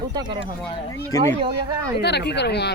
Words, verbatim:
ਉਹ ਤਾਂ ਕਰੋ ਹਮਾਰਾ ਕਿੰਨੀ ਉਹ ਤਾਂ ਰੱਖੀ ਕਰੋ